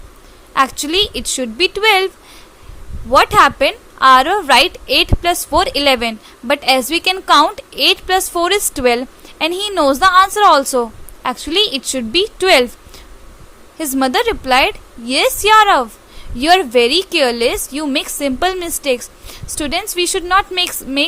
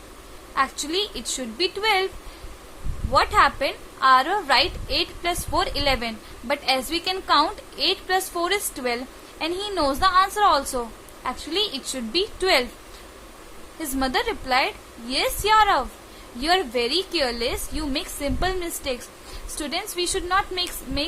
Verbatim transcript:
Actually, it should be twelve. What happened? Arav write eight plus four, eleven. But as we can count, eight plus four is twelve. And he knows the answer also. Actually, it should be twelve. His mother replied, yes, Yarav. You are very careless. You make simple mistakes. Students, we should not make, make